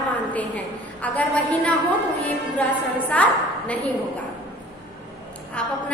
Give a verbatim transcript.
मानते हैं। अगर वही ना हो तो ये पूरा संसार नहीं होगा। आप अपना